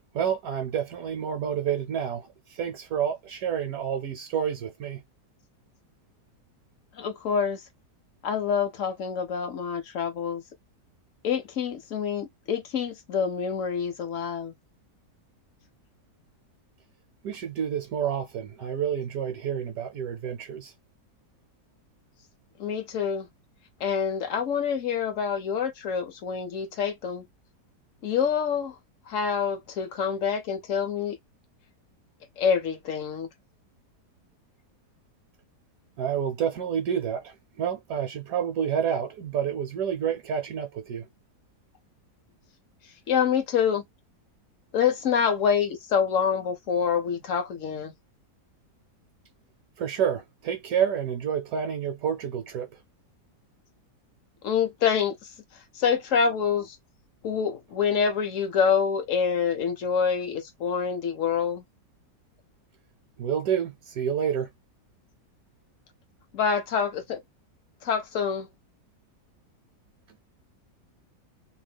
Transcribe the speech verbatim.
Well, I'm definitely more motivated now. Thanks for all, sharing all these stories with me. Of course, I love talking about my travels. It keeps me it keeps the memories alive. We should do this more often. I really enjoyed hearing about your adventures. Me too. And I want to hear about your trips when you take them. You'll have to come back and tell me everything. I will definitely do that. Well, I should probably head out, but it was really great catching up with you. Yeah, me too. Let's not wait so long before we talk again. For sure. Take care and enjoy planning your Portugal trip. Mm, thanks. Safe travels wh- whenever you go and enjoy exploring the world. Will do. See you later. Bye. Talk talk soon.